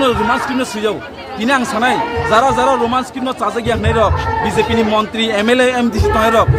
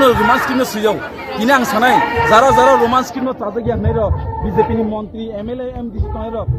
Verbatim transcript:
romance किनो सुजाव किने आं सानाय जारा जारा रोमांस किनो चाजे गियाखनै र बीजेपी नि मंत्री एमएलए एमडीसी तंगाय र